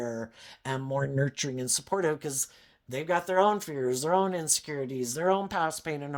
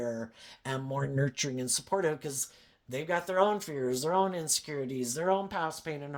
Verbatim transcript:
and more nurturing and supportive, because they've got their own fears, their own insecurities, their own past pain and